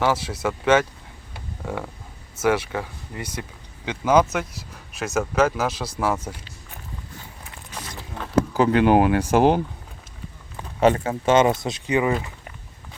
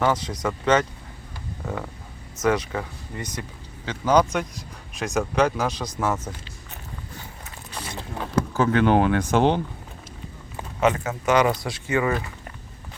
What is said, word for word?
п'ятнадцять шістдесят п'ять, цешка двісті п'ятнадцять шістдесят п'ять на шістнадцять. Комбінований салон Алькантара со шкірою.